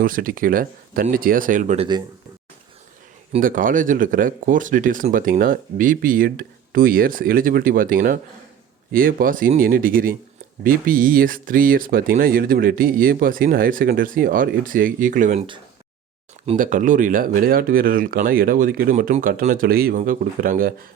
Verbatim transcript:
University கீழே தன்னிச்சையாக செயல்படுது. இந்த காலேஜில் இருக்கிற கோர்ஸ் டீட்டெயில்ஸ்னு பார்த்தீங்கன்னா பிபிஎட் டூ இயர்ஸ் எலிஜிபிலிட்டி பார்த்தீங்கன்னா ஏ pass in any degree. பிபிஇஎஸ் three years பார்த்தீங்கன்னா eligibility A pass in higher secondary R it's equivalent. இந்த கல்லூரியில் விளையாட்டு வீரர்களுக்கான இடஒதுக்கீடு மற்றும் கட்டணச் சலுகை இவங்க கொடுக்குறாங்க.